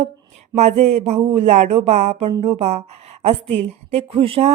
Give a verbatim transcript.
माझे भाऊ लाडोबा पंडोबा असतील ते खुशाल